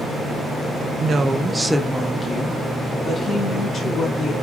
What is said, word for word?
"No," said Montague, but he knew to what he